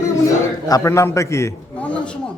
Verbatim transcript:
আপনার নামটা কি? আমার নাম সুমন।